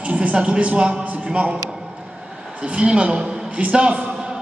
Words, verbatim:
Tu fais ça tous les soirs, c'est plus marrant. C'est fini maintenant. Christophe!